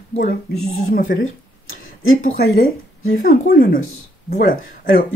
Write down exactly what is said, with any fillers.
Voilà, ça m'a fait rire. Et pour Riley, j'ai fait un gros le noce. Voilà. Alors,